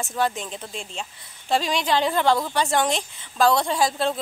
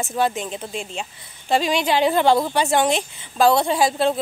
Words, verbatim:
आशीर्वाद देंगे, तो दे दिया। तो अभी मैं जा रही हूँ, थोड़ा बाबू के पास जाऊँगी, बाबू का थोड़ा हेल्प करूँगी।